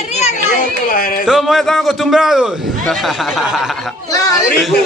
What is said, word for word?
Todos están acostumbrados.